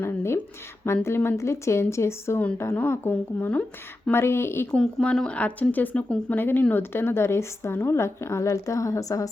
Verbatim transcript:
అండి. Monthly monthly change చేస్తూ ఉంటాను ఆ కుంకుమను. మరి ఈ కుంకుమను అర్చన చేసిన కుంకుమను అయితే నేను నుదుటన ధరిస్తాను. లలిత సహస్ర